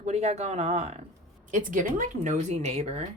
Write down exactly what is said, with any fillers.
What do you got going on? It's giving like nosy neighbor.